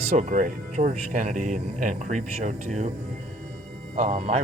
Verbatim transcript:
so great. George Kennedy and, and Creepshow two. Um, I